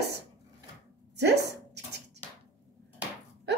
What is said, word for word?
this, this.